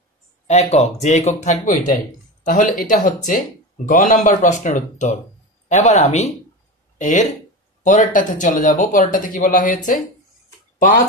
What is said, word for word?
একক, যে একক থাকবে ওইটাই। তাহলে এটা হচ্ছে গ নাম্বার প্রশ্নের উত্তর। এবার আমি এর পরেরটাতে চলে যাব। পরেরটাতে কি বলা হয়েছে? পাঁচ